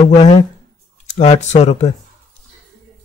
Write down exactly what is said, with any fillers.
हुआ है आठ सौ रुपये।